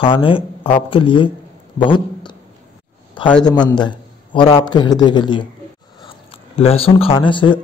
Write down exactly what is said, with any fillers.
खाने आपके लिए बहुत फायदेमंद है और आपके हृदय के लिए। लहसुन खाने से